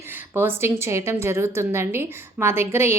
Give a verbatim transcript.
Posting చేయటం జరుగుతుందండి. మా దగ్గర